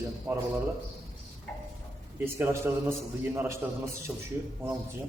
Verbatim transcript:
Arabalarda eski araçlarda nasıldı, yeni araçlarda nasıl çalışıyor onu anlatacağım.